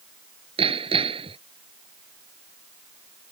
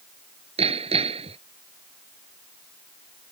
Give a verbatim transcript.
(no speech)